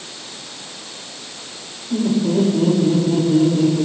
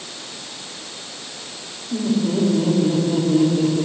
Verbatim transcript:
(no speech)